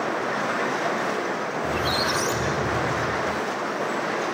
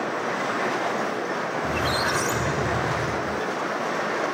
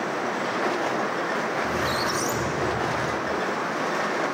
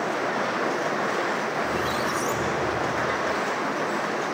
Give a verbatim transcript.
(no speech)